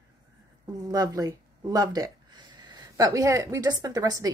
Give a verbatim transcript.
Lovely. Loved it. But we had, we just spent the rest of the